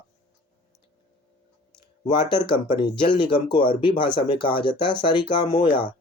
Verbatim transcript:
Water company, जल निगम को अरबी भाषा में कहा जाता है सरिका मोया।